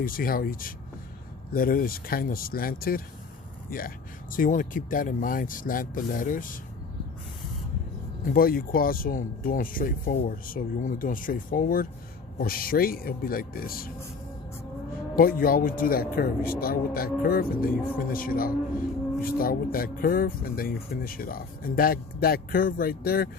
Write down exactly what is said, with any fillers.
You see how each letter is kind of slanted? Yeah, so you want to keep that in mind, slant the letters. But you could also do them straight forward. So if you want to do them straight forward or straight, it'll be like this. But you always do that curve. You start with that curve and then you finish it off. You start with that curve and then you finish it off. And that, that curve right there